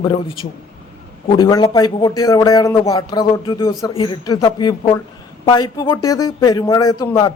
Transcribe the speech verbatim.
ഉപരോധിച്ചു. കുടിവെള്ള പൈപ്പ് പൊട്ടിയത് എവിടെയാണെന്ന് വാട്ടർ അതോറിറ്റി ഉദ്യോഗസ്ഥർ ഇരുട്ടിൽ തപ്പിയപ്പോൾ പൈപ്പ് പൊട്ടിയത് പെരുമഴയത്തും നാട്ടിൽ